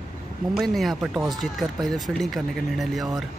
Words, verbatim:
मुंबई ने यहाँ पर टॉस जीतकर पहले फील्डिंग करने का निर्णय लिया और